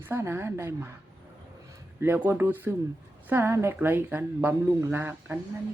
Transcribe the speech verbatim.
สารอาหารได้มาแล้วก็ดูดซึมสารอาหารได้ไกลกันบำรุงลากกันนั่น